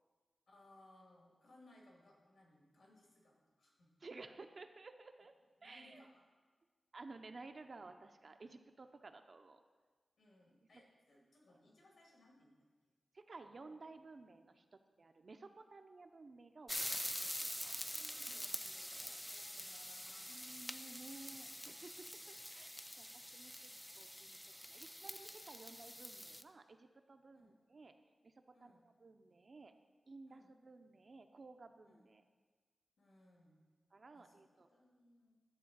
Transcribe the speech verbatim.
아,館内感が何？ガンジス川とか。違う。ナイル川。あのね、ナイル川は確かエジプトとかだと思う。うん。え、ちょっと待って、一番最初何て言ったの？世界四大文明の一つであるメソポタミア文明が起こった。私も結構ピンとこない。ちなみに世界四大文明はエジプト文明、メソポタミア文明、インダス文明、黄河文明。うん。から、えっと、